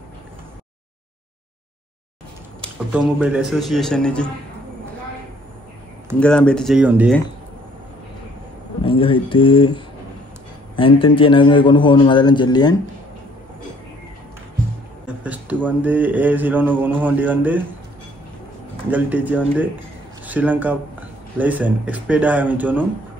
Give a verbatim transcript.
Automobile Association ni je. Inga தான் பேத்தி செய்யுண்டு. Inga itu Anton je naga kono honu madalan jellian. First வந்து A silonu kono hondi வந்து ingal teacher வந்து Sri Lanka license expert ஆக மிச்சோனும்